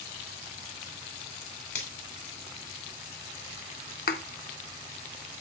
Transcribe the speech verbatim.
(no speech)